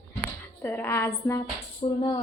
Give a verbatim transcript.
तर आज ना पूर्ण